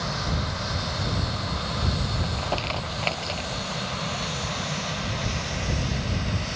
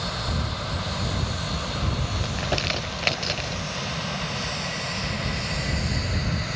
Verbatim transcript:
(no speech)